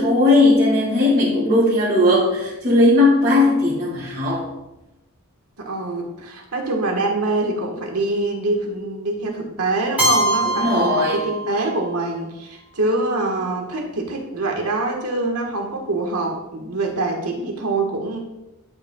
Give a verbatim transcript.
thôi, cho nên thế mình cũng đu theo được, chứ lấy mắc quá thì tiền đâu mà học. Ờ, nói chung là đam mê thì cũng phải đi đi đi theo thực tế đúng không? Nó phải phù hợp với kinh tế của mình. Chứ uh, thích thì thích vậy đó, chứ nó không có phù hợp về tài chính thì thôi cũng